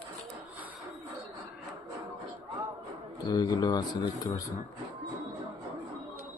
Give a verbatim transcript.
তো এইগুলো আছে দেখতে পাচ্ছেন।